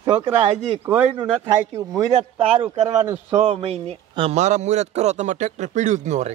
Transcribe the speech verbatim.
છોકરા હજી કોઈનું ન થાય કે મુહૂર્ત તારું કરવાનું સો મહિને. મારા મુહૂર્ત કરો તમે ટ્રેક્ટર પીડ્યું જ ન રહે.